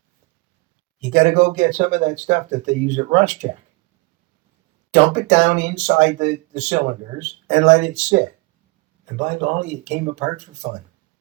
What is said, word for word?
You got to go get some of that stuff that they use at RustCheck. Dump it down inside the, the cylinders and let it sit. And by golly, it came apart for fun.